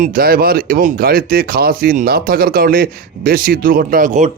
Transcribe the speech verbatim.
Driver এবং গাড়িতে খালাসি না থাকার কারণে বেশি দুর্ঘটনা ঘটছে।